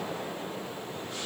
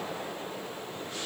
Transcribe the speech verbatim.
(no speech)